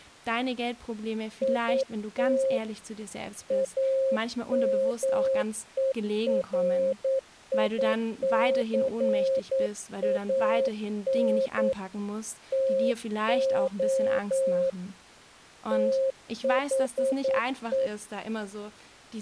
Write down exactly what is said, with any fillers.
deine Geldprobleme vielleicht, wenn du ganz ehrlich zu dir selbst bist, manchmal unterbewusst auch ganz gelegen kommen, weil du dann weiterhin ohnmächtig bist, weil du dann weiterhin Dinge nicht anpacken musst, die dir vielleicht auch ein bisschen Angst machen. Und ich weiß, dass das nicht einfach ist, da immer so